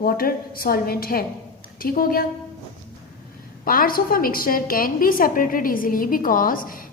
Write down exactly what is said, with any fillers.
Water solvent है। ठीक हो गया। Parts of a mixture can be separated easily because